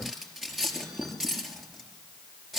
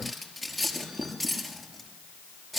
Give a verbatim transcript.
(no speech)